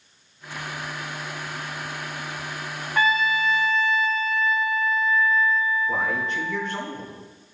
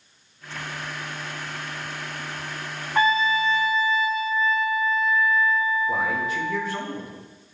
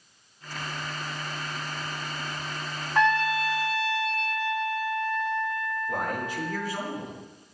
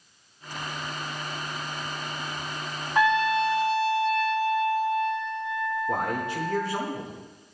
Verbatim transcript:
Why two years old?